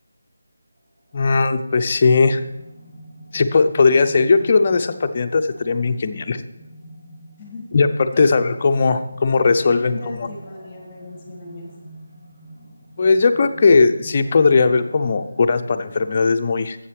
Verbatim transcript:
Mm, pues sí, sí po- podría ser. Yo quiero una de esas patinetas, estarían bien geniales. Y aparte de saber cómo, cómo resuelven, ¿Qué crees que cómo. podría haber en cien años? Pues yo creo que sí podría haber como curas para enfermedades muy